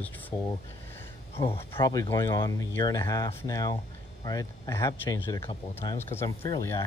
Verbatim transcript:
for oh probably going on a year and a half now, right? I have changed it a couple of times because I'm fairly active.